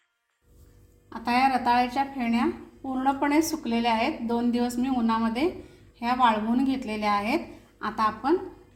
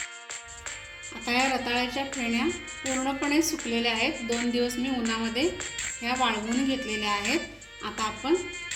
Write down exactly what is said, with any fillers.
आता या रताळ्याच्या फेण्या पूर्णपणे सुकलेल्या आहेत. दोन दिवस मी उन्हामध्ये ह्या वाळवून घेतलेल्या आहेत. आता आपण